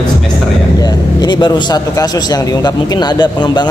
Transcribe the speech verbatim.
semester ya. Ya. Ini baru satu kasus yang diungkap, mungkin ada pengembangan